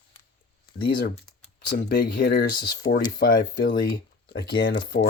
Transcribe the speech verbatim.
these are some big hitters. This forty-five Philly, again, a four